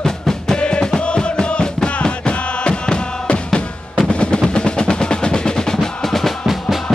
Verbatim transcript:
(no speech)